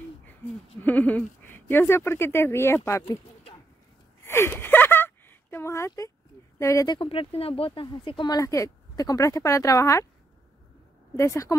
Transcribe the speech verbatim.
Yo sé por qué te ríes, papi. ¿Te mojaste? Deberías de comprarte unas botas así como las que te compraste para trabajar. De esas como